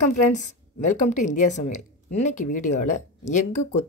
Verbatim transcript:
வணக்கம் friends, welcome to India சமையல். இன்றைக்கி வீடியோவில் எக்கு கொத்து